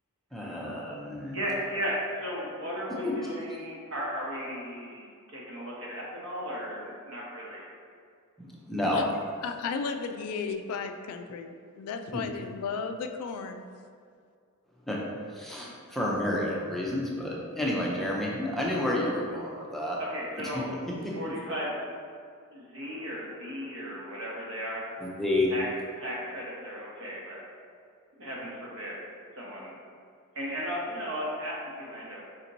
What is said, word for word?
Uh, Yeah, yeah. So what are we doing? Are are we taking a look at ethanol or not really? No. I, I live in the eighty-five country. That's why they love the corn. For a myriad of reasons, but anyway, Jeremy, I knew where you were going with that. Okay, so forty-five Z or B or whatever they are, Z. tax tax credits are okay, but heavens forbid someone and and uh, you know, absentee land